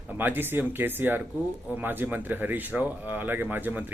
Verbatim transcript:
మాజీ సీఎం కేసీఆర్ కు మాజీ మంత్రి హరీష్ రావు అలాగే మాజీ మంత్రి